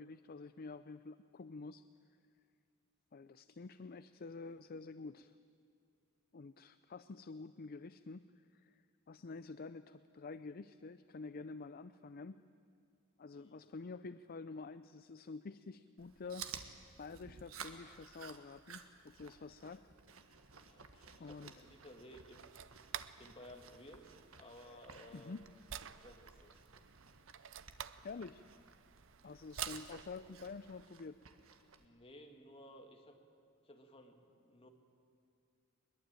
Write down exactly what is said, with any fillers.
Gericht, was ich mir auf jeden Fall abgucken muss, weil das klingt schon echt sehr, sehr, sehr, sehr gut. Und passend zu guten Gerichten, was sind eigentlich so deine Top drei Gerichte? Ich kann ja gerne mal anfangen. Also was bei mir auf jeden Fall Nummer eins ist, ist so ein richtig guter bayerischer, fränkischer Sauerbraten, falls ihr das was sagt. Und das ist nicht per se in, in Bayern probiert, aber äh, mhm. Herrlich. Hast du das schon außerhalb von Bayern schon mal probiert? Nee, nur, ich hab, ich hatte von nur